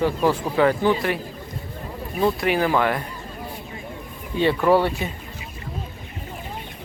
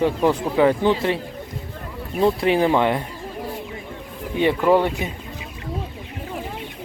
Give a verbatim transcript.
Також купляють нутрій. Нутрій немає. Є кролики.